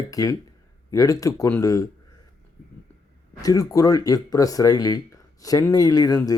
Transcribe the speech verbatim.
கணக்கில் எடுத்துக்கொண்டு திருக்குறள் எக்ஸ்பிரஸ் ரயிலில் சென்னையிலிருந்து